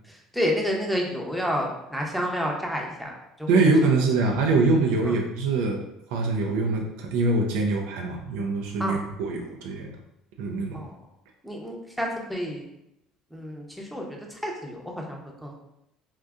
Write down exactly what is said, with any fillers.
对，那个那个油要拿香料炸一下，就会对，有可能是这样，而且我用的油也嗯，不是花生油，用的可因为我煎牛排嘛，用的是牛啊，果油之类的，就是那种。哦，你你下次可以，嗯，其实我觉得菜籽油好像会更好。